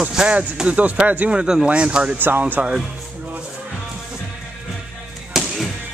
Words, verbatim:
Those pads, those pads, even when it doesn't land hard, it sounds hard.